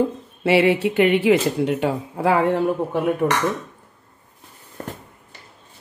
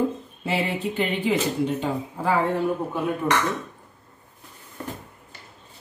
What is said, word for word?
നേരേക്ക് കഴുകി വെച്ചിട്ടുണ്ട് കേട്ടോ. അതാദ്യം നമ്മൾ കുക്കറിലിട്ട് കൊടുത്തു.